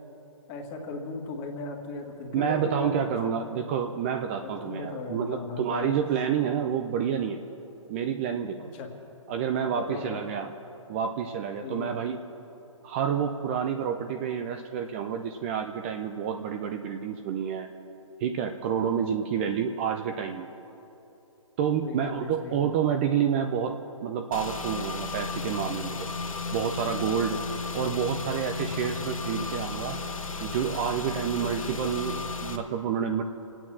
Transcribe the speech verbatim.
ऐसा कर दूं तो भाई मेरा तो यार तो मैं बताऊं क्या करूंगा, देखो मैं बताता हूँ तुम्हें यार, मतलब तुम्हारी जो प्लानिंग है ना वो बढ़िया नहीं है। मेरी प्लानिंग देखो, अच्छा अगर मैं वापस चला गया वापस चला गया तो मैं भाई हर वो पुरानी प्रॉपर्टी पे इन्वेस्ट करके आऊँगा जिसमें आज के टाइम में बहुत बड़ी बड़ी बिल्डिंग्स बनी हैं, ठीक है, करोड़ों में जिनकी वैल्यू आज के टाइम में। तो मैं ऑटो ऑटोमेटिकली मैं बहुत मतलब पावरफुल हो जाऊँगा पैसे के मामले में। तो बहुत सारा गोल्ड और बहुत सारे ऐसे शेयर्स में खरीद के आऊँगा जो आज के टाइम में मल्टीपल मतलब उन्होंने